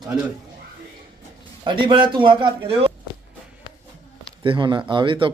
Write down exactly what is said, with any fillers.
ਆਲੋ ਅੱਡੀ ਬੜਾ ਧੂਆਂ ਘੱਟ ਕਰਿਓ ਤੇ ਹੁਣ ਆਵੇ ਤਾਂ